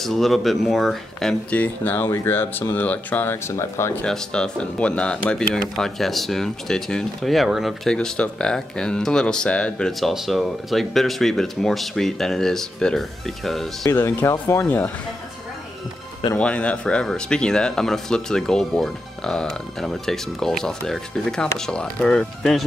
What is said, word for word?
It's a little bit more empty now. We grabbed some of the electronics and my podcast stuff and whatnot. Might be doing a podcast soon. Stay tuned. So yeah, we're gonna take this stuff back, and it's a little sad, but it's also, it's like bittersweet, but it's more sweet than it is bitter because we live in California. That's right. Been wanting that forever. Speaking of that, I'm gonna flip to the goal board uh, and I'm gonna take some goals off there because we've accomplished a lot. We're finishing